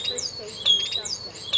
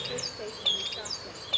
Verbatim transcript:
First station is Stockton.